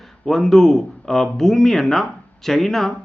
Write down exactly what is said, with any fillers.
ಒಂದು ಭೂಮಿಯನ್ನು ಚೈನಾ